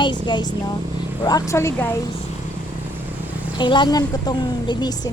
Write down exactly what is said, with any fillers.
Guys, guys, no? Or actually, guys, kailangan ko tong linisin